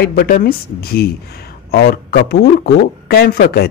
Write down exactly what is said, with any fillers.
White butter means घी, और कपूर को camphor कहते हैं।